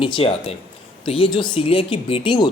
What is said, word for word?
नीचे आते हैं। तो ये जो सीलिया की बीटिंग होती